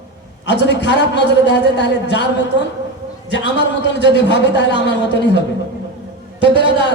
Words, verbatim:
আর যদি খারাপ নজরে দেখা যায় তাহলে যার মতন যে আমার মতন যদি ভাবে তাহলে আমার মতনই হবে। তো বেরাদার